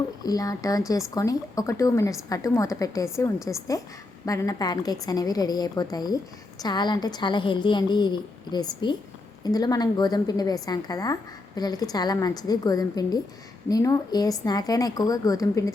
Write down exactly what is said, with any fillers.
ఇలా టర్న్ చేసుకొని ఒక టూ మినిట్స్ పాటు మూత పెట్టేసి ఉంచేస్తే బనానా ప్యాన్ కేక్స్ అనేవి రెడీ అయిపోతాయి. చాలా అంటే చాలా హెల్తీ అండి ఈ రెసిపీ. ఇందులో మనం గోధుమ పిండి వేసాం కదా, పిల్లలకి చాలా మంచిది గోధుమ పిండి. నేను ఏ స్నాక్ అయినా ఎక్కువగా గోధుమ పిండి